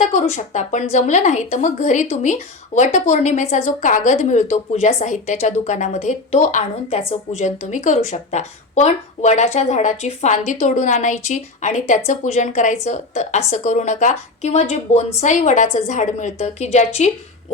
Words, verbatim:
व्यक्त करू शकता. पण जमलं नाही तर मग घरी तुम्ही वटपौर्णिमेचा जो कागद मिळतो पूजा साहित्याच्या दुकानामध्ये तो आणून त्याचं पूजन तुम्ही करू शकता. पण वडाच्या झाडाची फांदी तोडून आणायची आणि त्याचं पूजन करायचं तर असं करू नका. किंवा जे बोन्साई वडाचं झाड मिळतं की ज्याची